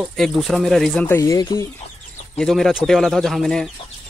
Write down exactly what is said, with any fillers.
एक दूसरा मेरा रीज़न था ये कि ये जो मेरा छोटे वाला था जहाँ मैंने